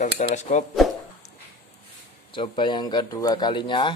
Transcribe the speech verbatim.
teleskop. Coba yang kedua kalinya.